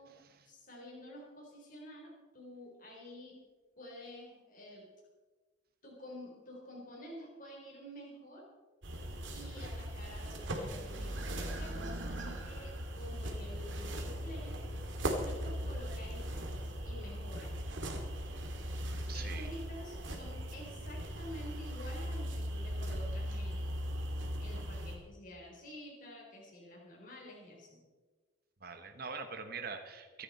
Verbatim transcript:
sabiéndolos posicionar, tú ahí puedes, eh, tu com, tus componentes pueden ir mejor y atacar y mejorar. Sí. Las heridas son exactamente iguales a las que tú le colocas en, en los paquetes, que si de grasita, que si las normales y así. Vale, no, bueno, pero mira, qué,